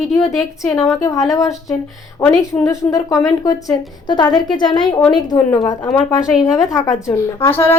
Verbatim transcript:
Video দেখছেন, আমাকে ভালোবাসছেন, অনেক সুন্দর সুন্দর কমেন্ট করছেন, তো তাদেরকে জানাই অনেক ধন্যবাদ আমার পাশে এইভাবে থাকার জন্য। আশা